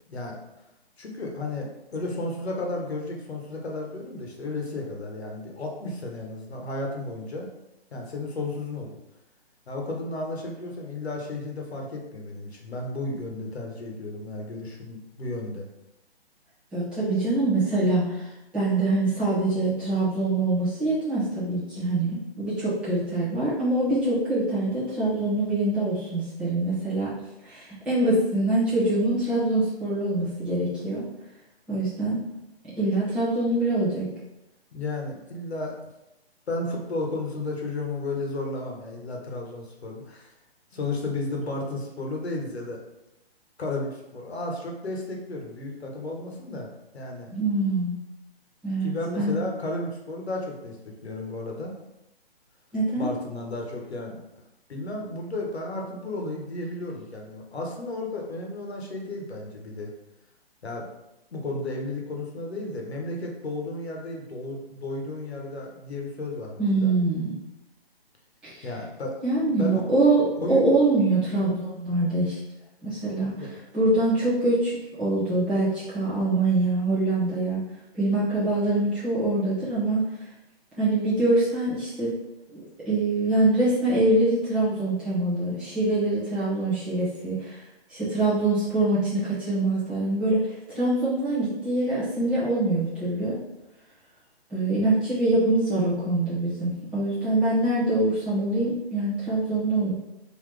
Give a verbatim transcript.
Ya çünkü hani öyle sonsuza kadar görecek, sonsuza kadar diyorum da işte öylesiye kadar yani bir altmış sene en azından hayatın boyunca yani senin sonsuzun olur. Ya o kadınla anlaşabiliyorsam illa şehri de fark etmiyor benim için. Ben bu yönde tercih ediyorum. Ya görüşüm bu yönde. Ya tabii canım, mesela ben de hani sadece Trabzonlu olması yetmez tabii ki, hani birçok kriter var ama o birçok kriter de Trabzonlu birinde olsun isterim. Mesela en basitinden çocuğumun Trabzonsporlu olması gerekiyor. O yüzden illa Trabzonlu biri olacak. Yani illa ben futbol konusunda çocuğumu böyle zorlamam. Yani illa Trabzonsporlu. Sonuçta biz de Bartın sporlu değiliz ya da Karabükspor. Az çok destekliyorum. Büyük takım olmasın da yani. Hmm, Ki evet ben ben mesela Karabükspor'u daha çok destekliyorum bu arada. neden? Bartın'dan daha çok yani. Bilmem burada ben artık buralıyım diyebiliyorum kendime. Aslında orada önemli olan şey değil bence bir de. Ya bu konuda evlilik konusunda değil de memleket doğduğun yer değil doğ- doyduğun yerde diye bir söz var mesela. Hmm. Ya ben, ben Yani o, o o o olmuyor Trabzonlarda işte. Mesela ya, buradan çok göç oldu. Belçika, Almanya, Hollanda'ya. Benim akrabalarımın çoğu oradadır ama hani bir görsen işte, e, yani resmen evleri Trabzon temalı, şiveleri Trabzon şivesi. İşte Trabzonspor maçını kaçırmazlar. Yani böyle Trabzon'dan gittiği yere asimile olmuyor bir türlü. Ee, inatçı bir yapımız var o konuda bizim. O yüzden ben nerede olursam olayım yani Trabzonlu olurum.